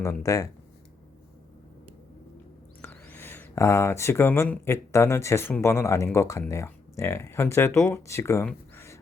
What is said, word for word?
건데 아, 지금은 일단은 제 순번은 아닌 것 같네요. 예, 현재도 지금